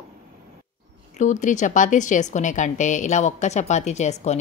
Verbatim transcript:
two three chapatis చేసుకునే కంటే ఇలా ఒక్క చపాతీ చేసుకొని